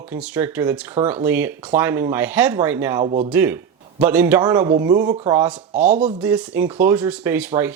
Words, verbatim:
constrictor that's currently climbing my head right now will do. But Indarna will move across all of this enclosure space right